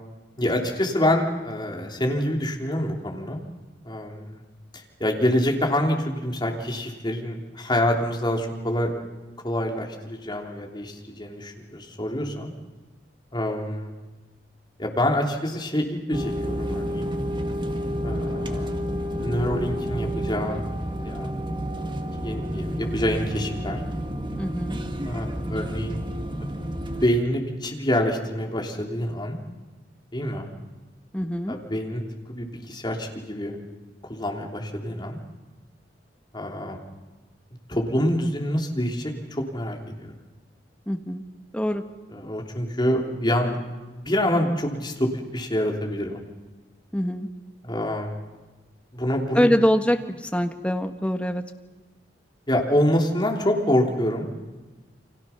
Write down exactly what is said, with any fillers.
Ya, açıkçası ben, eee, senin gibi düşünüyorum bu konuda. Emm, ya, gelecekte hangi tür bilimsel keşiflerin hayatımızı daha çok kolay kolaylaştıracağını veya değiştireceğini düşünüyorsun soruyorsan, emm, ya, ben açıkçası şey iple çekiyorum örneğin, eee, Neuralink'in yapacağı ya, yeni yapacağı yeni keşifler. Hı hı. Eee, örneğin beynine bir çip yerleştirmeye başladığın an, değil mi? Hı hı. Aaa, beynini tıpkı bir bilgisayar çipi gibi kullanmaya başladığın an, aaa, toplumun düzeni nasıl değişecek çok merak ediyorum. Hı hı. Doğru. Eee, o çünkü bir an bir anda çok distopik bir şey yaratabilir o. Hı hı. Aaa, bunu bunu Öyle de olacak gibi sanki de. O doğru, evet. ya, olmasından çok korkuyorum.